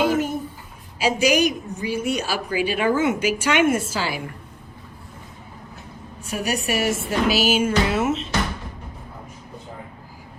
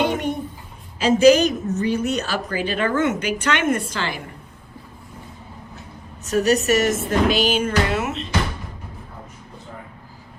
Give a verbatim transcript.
Amy. And they really upgraded our room big time this time. So this is the main room.